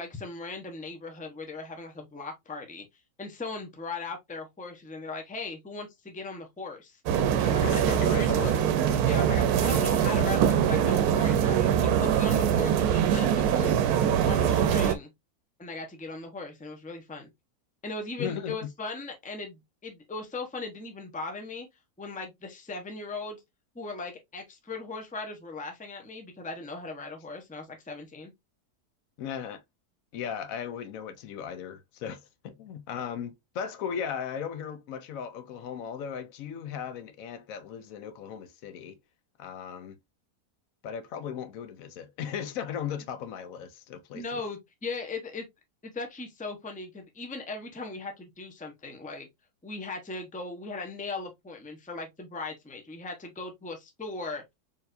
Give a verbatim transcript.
like some random neighborhood where they were having like a block party, and someone brought out their horses, and they're like, "Hey, who wants to get on the horse?" Yeah, and I got to get on the horse, and it was really fun. And it was even it was fun, and it, it it was so fun it didn't even bother me when like the seven year olds who were like expert horse riders were laughing at me because I didn't know how to ride a horse, and I was like seventeen. Nah, yeah, I wouldn't know what to do either. So, um, that's cool. Yeah, I don't hear much about Oklahoma, although I do have an aunt that lives in Oklahoma City. Um, but I probably won't go to visit. It's not on the top of my list of places. No, yeah, it it. It's actually so funny because even every time we had to do something, like we had to go, we had a nail appointment for like the bridesmaids. We had to go to a store